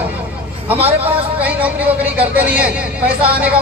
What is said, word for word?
हमारे पास कहीं नौकरी वोकरी करते नहीं है, पैसा आने का